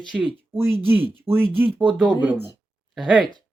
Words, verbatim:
кричить: уйдіть, уйдіть по-доброму. Геть.